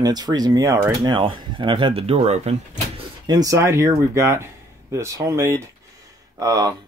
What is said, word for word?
And it's freezing me out right now, and I've had the door open. Inside here we've got this homemade uh,